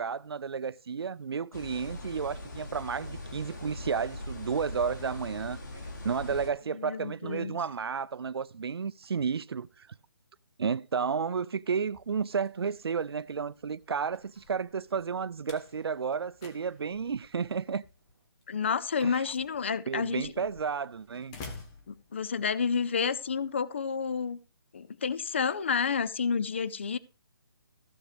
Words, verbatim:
na delegacia, meu cliente, e eu acho que tinha para mais de quinze policiais, isso duas horas da manhã, numa delegacia praticamente no meio de uma mata, um negócio bem sinistro. Então eu fiquei com um certo receio ali naquele momento. Falei, cara, se esses caras quisessem fazer uma desgraceira agora, seria bem... Nossa, eu imagino... É, bem, a gente... bem pesado, né? Você deve viver, assim, um pouco tensão, né? Assim, no dia a dia.